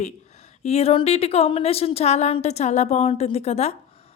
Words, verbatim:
ఈ రెండింటి కాంబినేషన్ చాలా అంటే చాలా బాగుంటుంది కదా.